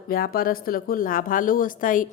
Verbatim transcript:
వ్యాపారస్తులకు లాభాలు వస్తాయి.